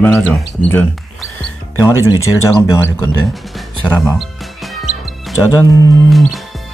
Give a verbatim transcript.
만하죠. 완전 병아리 중에 제일 작은 병아리일 건데 세라막. 짜잔.